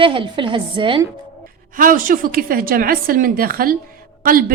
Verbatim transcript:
سهل في الهزان. هاو شوفوا كيف جا معسل من داخل قلب